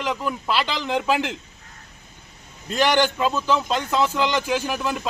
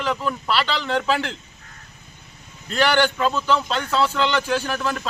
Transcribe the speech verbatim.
పాఠాలు నేర్పండి. బీఆర్ఎస్ ప్రభుత్వం పది సంవత్సరాల్లో చేసినటువంటి